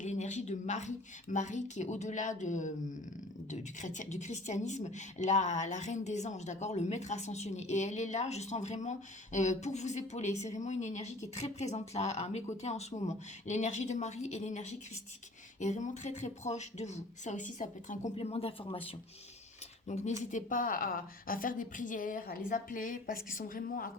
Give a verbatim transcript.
l'énergie de Marie, Marie qui est au-delà de, de, du, chrétien, du christianisme, la, la reine des anges, d'accord, le maître ascensionné. Et elle est là, je sens vraiment, euh, pour vous épauler. C'est vraiment une énergie qui est très présente là, à mes côtés en ce moment. L'énergie de Marie et l'énergie christique est vraiment très très proche de vous. Ça aussi, ça peut être un complément d'information. Donc n'hésitez pas à, à faire des prières, à les appeler, parce qu'ils sont vraiment à,